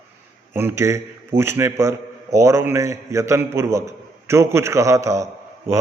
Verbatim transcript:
उनके पूछने पर औरव ने यत्नपूर्वक जो कुछ कहा था वह